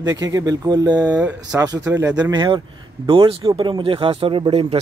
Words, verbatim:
देखें कि बिल्कुल साफ़ सुथरे लेदर में है और डोर्स के ऊपर मुझे ख़ास तौर पर बड़े इंप्रेस